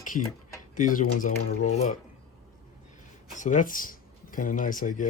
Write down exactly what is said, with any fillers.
keep. These are the ones I want to roll up. So that's kind of nice, I guess.